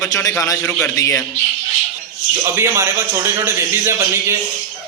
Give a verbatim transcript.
बच्चों ने खाना शुरू कर दिया है। जो अभी हमारे पास छोटे छोटे बेबीज है बन्नी के,